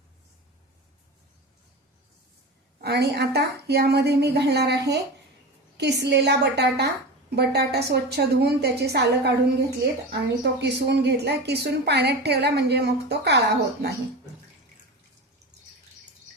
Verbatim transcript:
आणि आता यामध्ये मी घालणार आहे किसलेला बटाटा. बटाटा स्वच्छ धुवून त्याची सालं काढून घेतलीत आणि तो किसून घेतला. किसून पाण्यात ठेवला म्हणजे मग तो काळा होत नाही.